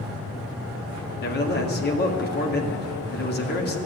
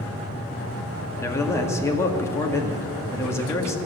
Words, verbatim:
Nevertheless, he awoke before midnight, and it was a very